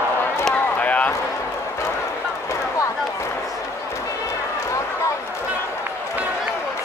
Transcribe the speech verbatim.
係啊。